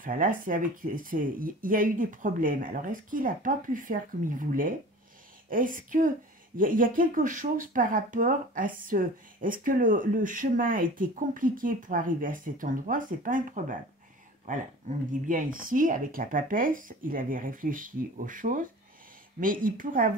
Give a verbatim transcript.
Enfin là, c'est avec... Il y a eu des problèmes. Alors, est-ce qu'il n'a pas pu faire comme il voulait? Est-ce que... Il y, y a quelque chose par rapport à ce... Est-ce que le, le chemin a été compliqué pour arriver à cet endroit? C'est pas improbable. Voilà, on dit bien ici, avec la papesse, il avait réfléchi aux choses, mais il pourrait avoir